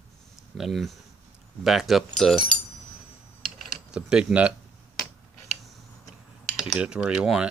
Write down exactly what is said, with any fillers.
then back up the the big nut to get it to where you want it.